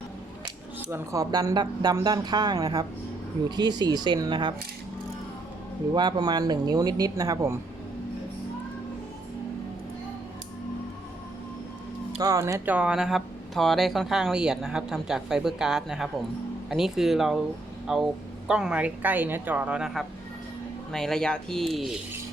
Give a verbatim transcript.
ส่วนขอบดันดำด้านข้างนะครับอยู่ที่สี่เซนนะครับหรือว่าประมาณหนึ่งนิ้วนิดๆนะครับผมก็เนื้อจอนะครับทอได้ค่อนข้างละเอียดนะครับทำจากไฟเบอร์การ์ดนะครับผมอันนี้คือเราเอากล้องมาใกล้เนื้อจอแล้วนะครับในระยะที่